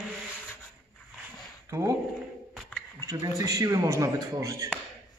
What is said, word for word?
Tu jeszcze więcej siły można wytworzyć.